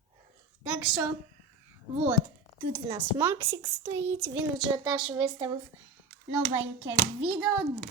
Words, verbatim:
Так що, от, тут в нас Максик стоїть, він вже теж виставив новеньке відео.